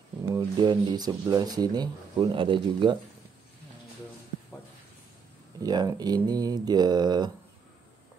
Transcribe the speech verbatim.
Kemudian di sebelah sini pun ada juga. Yang ini dia